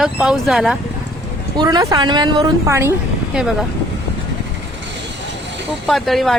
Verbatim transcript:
पाऊस झाला, पूर्ण सांडव्यांवरून पाणी, हे बघा खूप पातळी वाढ